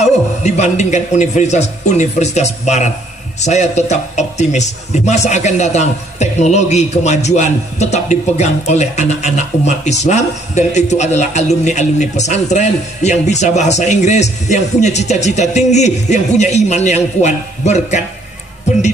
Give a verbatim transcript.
Oh, dibandingkan universitas-universitas barat. Saya tetap optimis di masa akan datang teknologi kemajuan tetap dipegang oleh anak-anak umat Islam, dan itu adalah alumni-alumni pesantren yang bisa bahasa Inggris, yang punya cita-cita tinggi, yang punya iman yang kuat berkat pendidikan